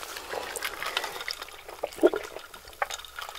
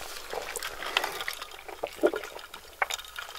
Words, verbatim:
(no speech)